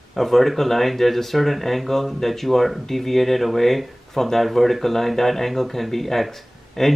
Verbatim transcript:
a vertical line, there's a certain angle that you are deviated away from that vertical line. That angle can be x.